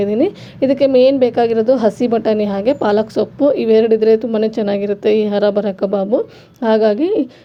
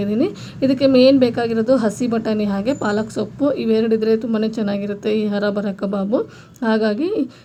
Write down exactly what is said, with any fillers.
ಇದೀನಿ ಇದಕ್ಕೆ ಮೇನ್ ಬೇಕಾಗಿರೋದು ಹಸಿ ಬಟಾಣಿ ಹಾಗೆ ಪಾಲಕ್ ಸೊಪ್ಪು ಇವೆರಡಿದ್ರೆ ತುಂಬಾ ಚೆನ್ನಾಗಿರುತ್ತೆ ಈ ಹರಬರ ಕಬಾಬು. ಹಾಗಾಗಿ